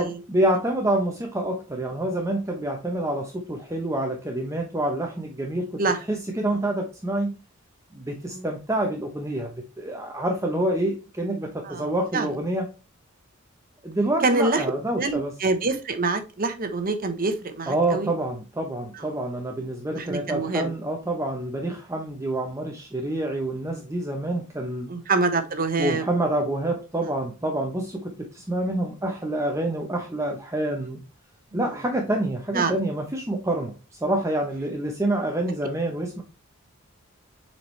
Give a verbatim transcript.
بيعتمد على الموسيقى أكتر، يعني هو زمان كان بيعتمد على صوته الحلو، على كلماته، على اللحن الجميل، كنت لأ. تحسّي كده وأنتِ قاعدة بتسمعي بتستمتعي بالأغنية، بت عارفة اللي هو إيه، كأنِّك آه، بتتذوقي فعلًا. الأغنية. دلوقتي كان اللحن لأ، دوشة كمان بس. آآ بيفرق معاك، لحن الأغنية كان بيفرق معاك آه أوي؟ طبعًا، طبعًا، آه، طبعًا، أنا بالنسبة لي اللحن كانت كان مهم. ألحان آه طبعًا، بليغ حمدي وعمار الشريعي والناس دي زمان كان ومحمد عبد الوهاب. ومحمد عبد الوهاب إمم. طبعًا، طبعًا، بُصّي كنتِ بتسمعي منهم أحلى أغاني وأحلى ألحان، لأ إمم، حاجة تانية، حاجة فعلًا. تانية ما فيش مقارنة، بصراحة يعني اللي اللي سمع أغاني أكيد. زمان ويسمع